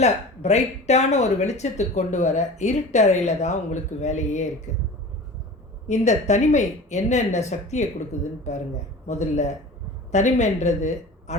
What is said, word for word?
நல்ல பிரைட்டான ஒரு வெளிச்சத்துக்கு கொண்டு வர இருட்டறையில் தான் உங்களுக்கு வேலையே இருக்குது. இந்த தனிமை என்னென்ன சக்தியை கொடுக்குதுன்னு பாருங்கள். முதல்ல தனிமைன்றது